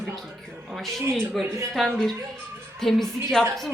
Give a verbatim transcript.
yıkıyor. Ama şimdi böyle üstten bir temizlik yaptım.